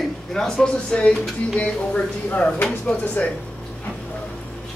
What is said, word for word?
You're not supposed to say dA over dr. What are you supposed to say?